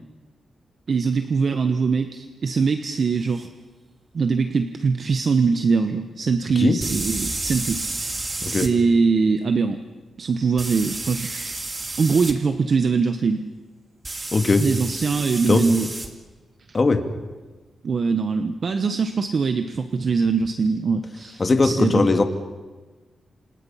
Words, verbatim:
Et ils ont découvert un nouveau mec. Et ce mec, c'est genre l'un des mecs les plus puissants du multivers. Genre Sentry. Okay. C'est... Sentry. Okay. C'est aberrant. Son pouvoir est. Enfin, en gros, il est plus fort que tous les Avengers réunis. Ok. Les anciens et les nouveaux. Ah ouais. Ouais, normalement. Bah, les anciens, je pense que ouais, il est plus fort que tous les Avengers réunis. Ouais. Ah, c'est quoi ce que tu as les anciens?